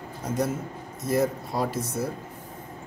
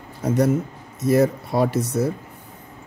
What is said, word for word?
and then here heart is there.